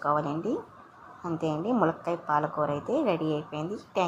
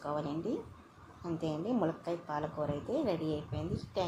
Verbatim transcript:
కావాలండి. అంతే అండి, ములక్కాయ పాలకూర అయితే రెడీ అయిపోయింది.